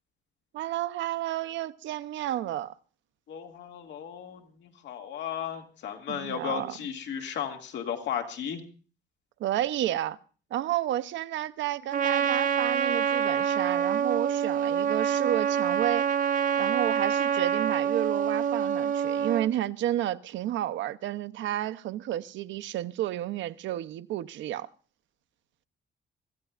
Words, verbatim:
h e l l o h e l l o 又见面了。h e l l o h e l l o 你好啊，咱们你要不要继好，续上次的话题？可以啊。然后我现在在跟大家发那个剧本杀，然后我选了一个示弱蔷薇，然后我还是决定把月落蛙放上去，因为它真的挺好玩儿，但是它很可惜离神作永远只有一步之遥。